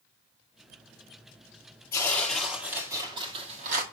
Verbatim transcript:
(no speech)